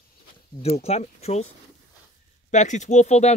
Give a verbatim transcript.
Dual climate controls. Back seats will fold down.